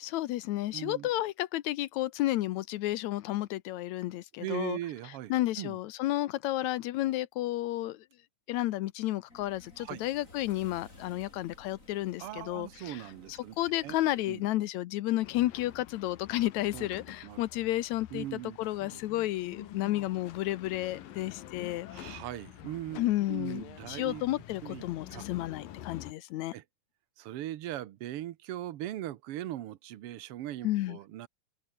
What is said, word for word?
そうですね。仕事うん。は比較的こう常にモチベーションを保ててはいるんですけええど、ええええ、はい。なんでうん。しょう、その傍ら自分でこう選んだ道にも関わらず、ちょっとはい。大学院に今あの夜間で通ってるんですけああ、ど、そうなんですね。そこでかなりうん。なんでしょう、自分の研究活動とかに対するなるモチベーションっうていったとこん。ろがすごい波がもうブレブレでして、はい。ううん、うん、ん、しようと思ってることもあ、進まないって感じですね。え、それじゃあ勉強勉学へのモチベーションが今うん。こうな